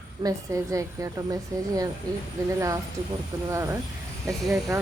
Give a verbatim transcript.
Message അയക്കുക കേട്ടോ. Message ഞാൻ ഇതിൻ്റെ ലാസ്റ്റ് കൊടുക്കുന്നതാണ്. മെസ്സേജ് അയക്കാൻ